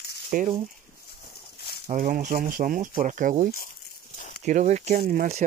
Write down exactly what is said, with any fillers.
Pero, a ver, vamos, vamos, vamos por acá, güey. Quiero ver qué animal se